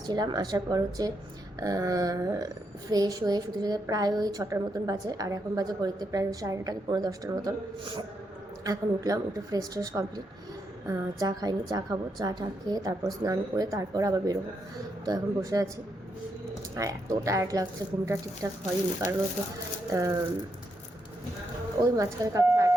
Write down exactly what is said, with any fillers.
ছিলাম। আসার পর হচ্ছে ফ্রেশ হয়ে শুতে শুতে প্রায় ওই ছটার মতন বাজে, আর এখন বাজে ঘড়িতে প্রায় সাড়ে নটা কি পনেরো দশটার মতন। এখন উঠলাম, উঠে ফ্রেশ ট্রেশ কমপ্লিট, চা খাইনি, চা খাবো, চা টা খেয়ে তারপর স্নান করে তারপর আবার বেরোবো। তো এখন বসে আছি, আর এত টায়ার্ড লাগছে, ঘুমটা ঠিকঠাক হয়নি, কারণ হচ্ছে ওই মাঝখানে কালকে